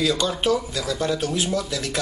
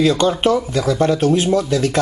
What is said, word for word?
Vídeo corto de Repara tú mismo dedicado